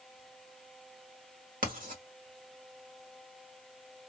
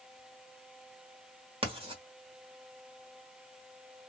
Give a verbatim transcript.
(no speech)